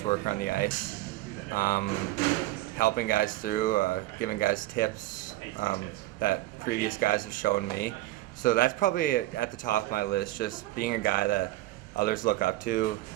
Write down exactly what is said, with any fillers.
work on the ice, um, helping guys through, uh, giving guys tips um, that previous guys have shown me. So that's probably at the top of my list, just being a guy that others look up to,